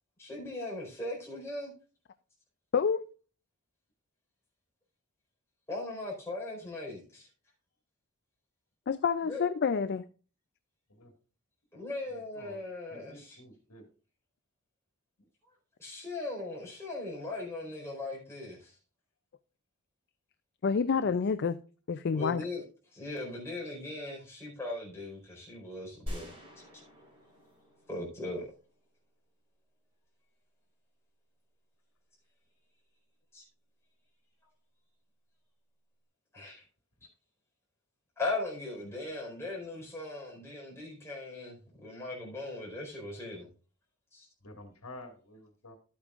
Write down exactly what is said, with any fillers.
She be having sex with him? Who? One of my classmates. That's probably her sugar daddy. Man, she don't, she don't even like no nigga like this. Well, he not a nigga if he white. Yeah, but then again, she probably do because she was a little fucked up. I don't give a damn. That new song D M D came with Michael Boone with, that shit was hitting. But I'm trying.